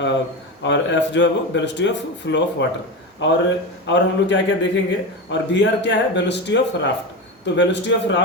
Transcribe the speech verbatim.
और एफ जो है वो velocity of flow of water. और और हम लोग क्या क्या देखेंगे, और वी आर क्या है, वेलोसिटी ऑफ राफ्ट। तो वेलोसिटी ऑफ राफ्ट